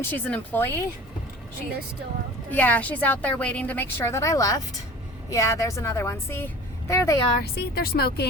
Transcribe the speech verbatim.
She's an employee. She, and they're still out there? Yeah, she's out there waiting to make sure that I left. Yeah, there's another one. See, there they are. See, they're smoking.